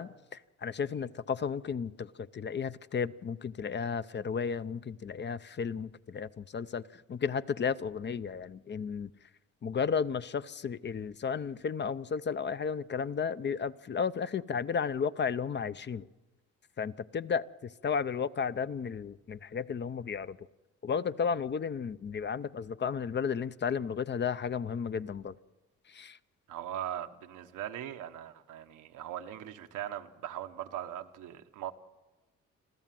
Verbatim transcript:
انا شايف ان الثقافة ممكن تق- تلاقيها في كتاب، ممكن تلاقيها في رواية، ممكن تلاقيها في فيلم، ممكن تلاقيها في مسلسل، ممكن حتى تلاقيها في اغنية. يعني ان مجرد ما الشخص ب- ال- سواء فيلم او مسلسل او اي حاجة من الكلام ده، بيبقى في الاول وفي الاخر تعبير عن الواقع اللي هم عايشينه. فانت بتبدأ تستوعب الواقع ده من ال... من الحاجات اللي هم بيعرضوها. وبرضك طبعا وجود ان إن يبقى عندك اصدقاء من البلد اللي انت تتعلم لغتها، ده حاجة مهمة جدا برضه. هو بالنسبة لي أنا يعني هو الإنجليش بتاعنا بحاول برضه على قد ما